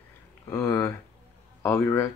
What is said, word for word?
Uh, I'll be right